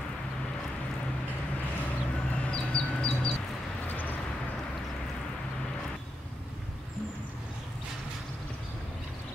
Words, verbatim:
(no speech)